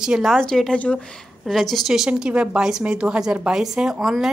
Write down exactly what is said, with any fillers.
ये last date है जो रजिस्ट्रेशन की वह बाईस मई दो हज़ार बाईस है। ऑनलाइन